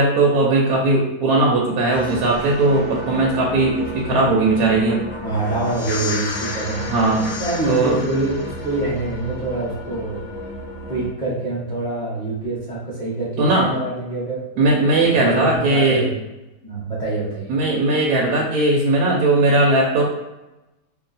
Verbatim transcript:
Laptop अभी काफ़ी पुराना हो चुका है उस हिसाब से, तो परफॉर्मेंस काफ़ी उसकी ख़राब हो गई बेचारे की। हाँ, डाउन हो गई है इसकी तरह। हाँ, यार तो मुझे तो कोई कोई रहने नहीं, वो थोड़ा उसको ट्विक करके हम थोड़ा यूपीएस आपका सही करके तो ना वीडियो बना देंगे अगर। मैं मैं ये कह रहा था हाँ कि हाँ, बताइए बताइए। मैं मैं ये कह रहा था कि इसमें ना जो मेरा लैपटॉप